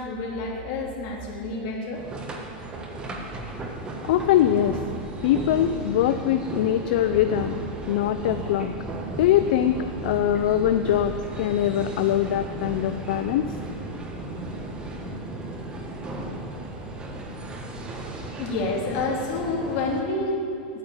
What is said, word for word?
Student life is naturally better. Often, yes. People work with nature rhythm, not a clock. Do you think uh, urban jobs can ever allow that kind of balance? Yes, uh, so when we